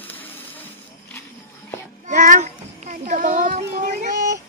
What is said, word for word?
Yang, untuk bawa kopi ni.